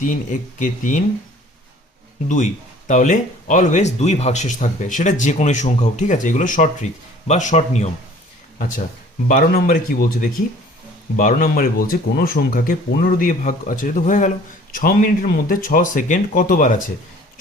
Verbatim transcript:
তিন এককে তিন, দুই, তাহলে অলওয়েজ দুই ভাগশেষ থাকবে, সেটা যে কোনো সংখ্যা হোক, ঠিক আছে? এগুলো শর্ট ট্রিক বা শর্ট নিয়ম। আচ্ছা, বারো নম্বরে কি বলছে দেখি। বারো নম্বরে বলছে কোনো সংখ্যাকে পনেরো দিয়ে ভাগ, আচ্ছা এটা তো হয়ে গেল। ছ মিনিটের মধ্যে ছ সেকেন্ড কতবার আছে?